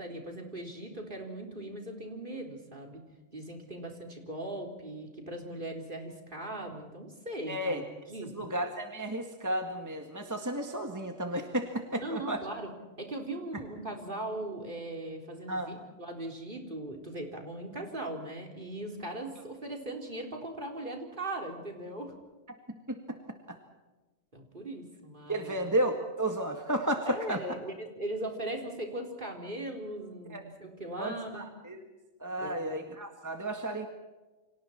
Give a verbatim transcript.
Por exemplo, o Egito eu quero muito ir, mas eu tenho medo, sabe? Dizem que tem bastante golpe, que para as mulheres é arriscado, então não sei. É, esses lugares é meio arriscado mesmo, mas só você não ir sozinha também. Não, não, claro. É que eu vi um, um casal é, fazendo ah. vídeo lá do Egito, tu vê, estavam em casal, né? E os caras oferecendo dinheiro para comprar a mulher do cara, entendeu? Então, por isso. Mas... Ele vendeu? Tô zoando. É, eles, eles oferecem não sei quantos camelos, não sei o que lá. Ah, é engraçado. Eu acharia